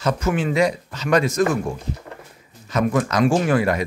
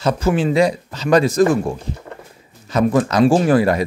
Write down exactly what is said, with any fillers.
하품인데 한마디 썩은 고기. 함군 안공용이라 해도